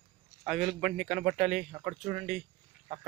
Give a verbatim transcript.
ఆ వెలుగు బంటిని కనబట్టాలి. అక్కడ చూడండి, అక్కడ